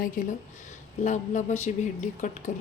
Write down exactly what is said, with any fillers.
काय केलं, लांब लांब अशी भेंडी कट करून